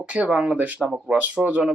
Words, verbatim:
পক্ষে বাংলাদেশ নামক রাষ্ট্র জন